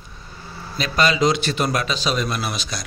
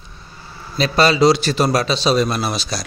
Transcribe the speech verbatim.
Nepal door चितवनबाट सबैमा नमस्कार।